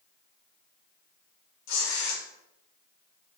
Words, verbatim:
(no speech)